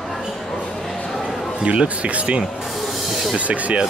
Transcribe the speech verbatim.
You look sixteen. You should be sexy yet.